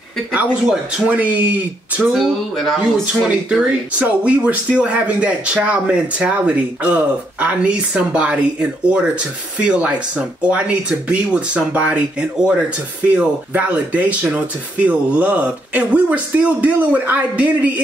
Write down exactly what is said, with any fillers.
I was what, twenty-two? And I you was were twenty-three. So we were still having that child mentality of, I need somebody in order to feel like something, or I need to be with somebody in order to feel validation or to feel loved. And we were still dealing with identity